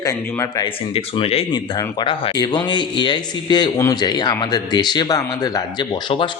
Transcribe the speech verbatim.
consumer price index অনুযায়ী নির্ধারণ করা হয় এবং এই এআইসিপিআই অনুযায়ী আমাদের দেশে বা আমাদের রাজ্যে বসবাস